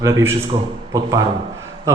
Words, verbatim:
lepiej wszystko podparło.